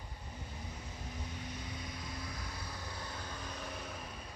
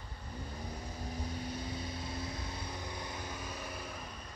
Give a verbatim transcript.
(no speech)